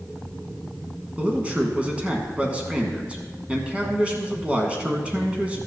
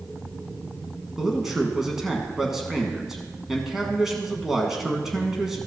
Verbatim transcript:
The little troop was attacked by the Spaniards, and Cavendish was obliged to return to his